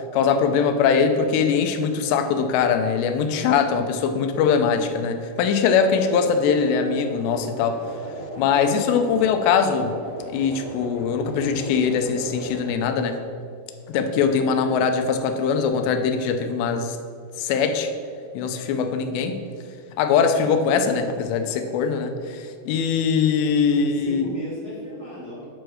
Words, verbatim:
causar problema pra ele, porque ele enche muito o saco do cara, né? Ele é muito chato, é uma pessoa muito problemática, né? Mas a gente releva que a gente gosta dele, ele é amigo nosso e tal. Mas isso não convém ao caso. E, tipo, eu nunca prejudiquei ele assim nesse sentido nem nada, né? Até porque eu tenho uma namorada já faz quatro anos, ao contrário dele que já teve umas sete e não se firma com ninguém. Agora se firmou com essa, né? Apesar de ser corno, né? E...